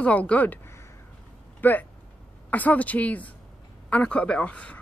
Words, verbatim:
was all good. But I saw the cheese and I cut a bit off.